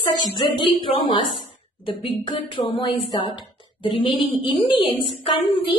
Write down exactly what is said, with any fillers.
such deadly traumas, the bigger trauma is that the remaining Indians convene